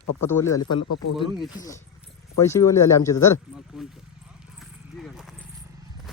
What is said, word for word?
पप्पा तर वली झाली पण पप्पा पैसे बी वली झाले आमचे तर